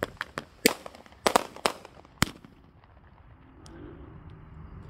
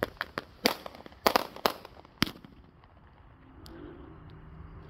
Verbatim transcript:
(no speech)